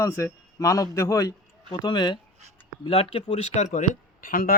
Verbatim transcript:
মানব দেহই প্রথমে ব্লাডকে পরিষ্কার করে ঠান্ডা